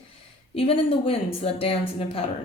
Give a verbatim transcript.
even in the winds that dance in a pattern.